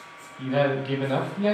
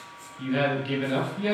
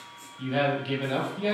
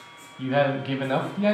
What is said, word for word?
You have given up yet?